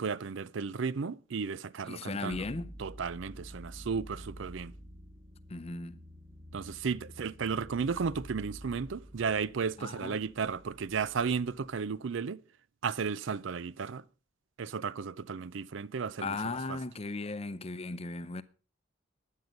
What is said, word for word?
puede aprenderte el ritmo y de ¿Y sacarlo suena cantando. bien? Totalmente, suena súper, súper bien. Ujú. Entonces, sí, te, se- te lo recomiendo como tu primer instrumento. Ya de ahí puedes pasar a la Ajá. guitarra, porque ya sabiendo tocar el ukulele, hacer el salto a la guitarra es otra cosa totalmente diferente, va a ser mucho más Ah, fácil. qué bien, qué bien, qué bien. Bueno,